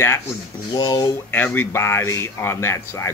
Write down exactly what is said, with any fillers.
That would blow everybody on that side.